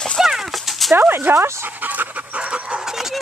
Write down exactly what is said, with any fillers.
Throw it, Josh.